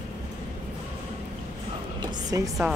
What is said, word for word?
Sea salt.